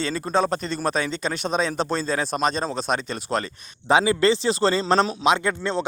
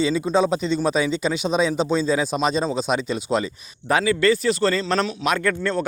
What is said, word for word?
ఎన్ని క్వింటాల పత్తి దిగుమతి అయింది, కనిష్ట ధర ఎంత పోయింది అనే సమాచారం ఒకసారి తెలుసుకోవాలి. దాన్ని బేస్ చేసుకొని మనం మార్కెట్ని ఒక